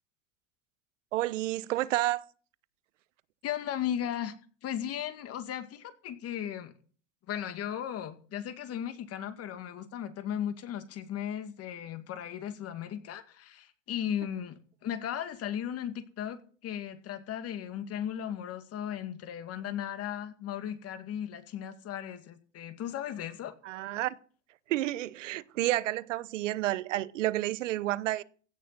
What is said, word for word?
Olis, ¿cómo estás? ¿Qué onda, amiga? Pues bien, o sea, fíjate que, bueno, yo ya sé que soy mexicana, pero me gusta meterme mucho en los chismes de por ahí de Sudamérica y mm, me acaba de salir uno en TikTok que trata de un triángulo amoroso entre Wanda Nara, Mauro Icardi y la China Suárez. Este, ¿tú sabes de eso? Ah, sí, sí, acá lo estamos siguiendo. Al- al- lo que le dicen el Wanda Gate.